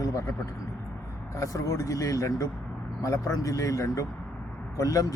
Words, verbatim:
പറഞ്ഞിട്ടുണ്ട്. കാസർഗോഡ് ജില്ലയിൽ രണ്ടും, മലപ്പുറം ജില്ലയിൽ രണ്ടും, കൊല്ലം